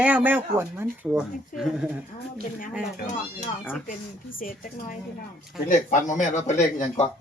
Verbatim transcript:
แมวแมวกวนมันตัวเป็นยังไงน้องสิเป็นพิเศษจักหน่อยพี่น้องเป็นเลขฟันมาแม่แล้วเป็นเลขอย่างก็